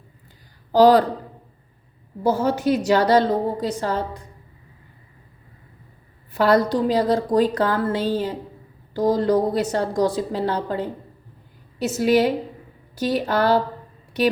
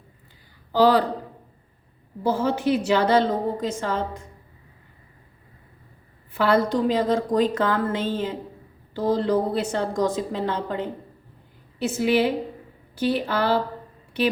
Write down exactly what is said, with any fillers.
और बहुत ही ज़्यादा लोगों के साथ फालतू में अगर कोई काम नहीं है तो लोगों के साथ गॉसिप में ना पड़ें, इसलिए कि आपके